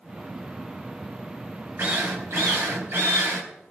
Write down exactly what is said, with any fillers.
(no speech)